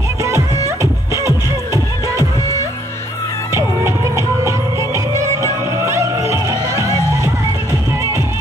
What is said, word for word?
(no speech)